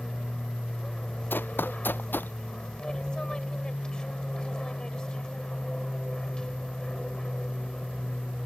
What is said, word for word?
(no speech)